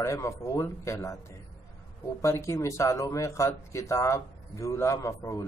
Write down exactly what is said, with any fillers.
बड़े मफऊल कहलाते हैं। ऊपर की मिसालों में खत, किताब, झूला मफऊल